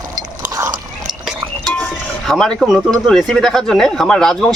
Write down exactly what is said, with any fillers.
আমার এরকম নতুন নতুন রেসিপি দেখার জন্য আমার রাজবংশ